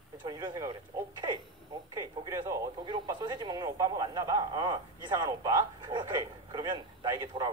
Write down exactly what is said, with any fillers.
저는 이런 생각을 했죠. 오케이, 오케이. 독일에서 독일 오빠 소세지 먹는 오빠 한번 만나봐. 어, 이상한 오빠. 오케이. 그러면 나에게 돌아올